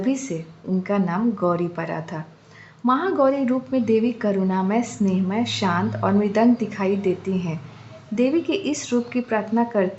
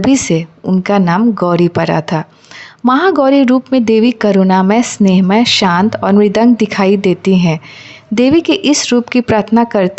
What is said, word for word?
भी से उनका नाम गौरी पड़ा था। महागौरी रूप में देवी करुणामय, स्नेहमय, शांत और मृदंग दिखाई देती हैं। देवी के इस रूप की प्रार्थना करते